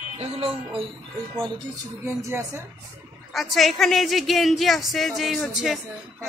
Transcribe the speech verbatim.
এগুলো ওই এই কোয়ালিটি শুধু গেঞ্জি আছে। আচ্ছা, এখানে এই যে গেঞ্জি আছে, যেই হচ্ছে